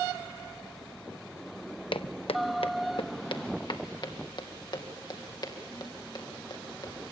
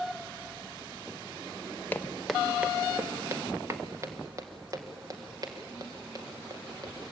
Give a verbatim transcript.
(no speech)